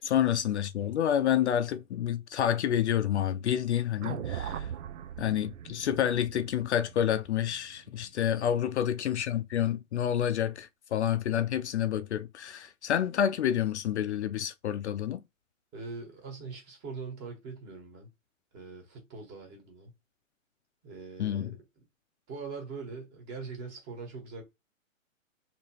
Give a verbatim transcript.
Sonrasında şey oldu ve ben de artık bir takip ediyorum abi. Bildiğin hani yani Süper Lig'de kim kaç gol atmış, işte Avrupa'da kim şampiyon, ne olacak falan filan hepsine bakıyorum. Sen takip ediyor musun belirli bir spor dalını? Ee, aslında hiçbir spor dalını takip etmiyorum ben. Ee, futbol dahil buna. Ee, Hmm. Bu aralar böyle gerçekten spordan çok uzak